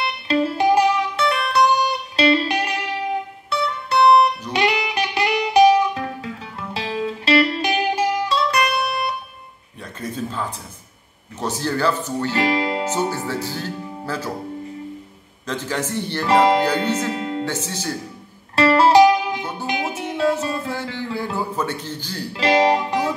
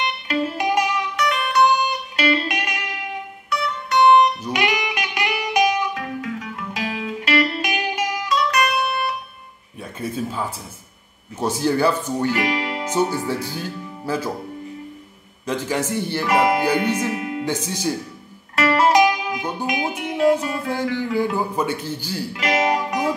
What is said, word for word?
So. We are creating patterns. Because here we have so here. So it's the G major. That you can see here that we are using the C shape. Because for the key G.